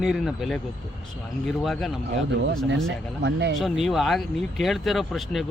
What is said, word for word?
ನೀರಿನ ಬೆಲೆ ಗೊತ್ತು. ಸೊ ಹಂಗಿರುವಾಗ ನಮ್ಗೆ ಯಾವ್ದು ಸಮಸ್ಯೆ ಆಗಲ್ಲ. ಸೊ ನೀವು ಆಗ ನೀವು ಕೇಳ್ತಿರೋ ಪ್ರಶ್ನೆಗೂ